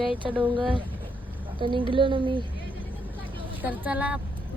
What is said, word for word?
यायचा डोंगर तर निघलो ना मी तर चला